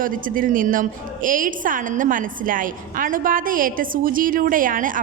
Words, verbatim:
ചോദിച്ചതിൽ നിന്നും എയ്ഡ്സ് ആണെന്ന് മനസ്സിലായി. അണുബാധയേറ്റ സൂചിയിലൂടെയാണ്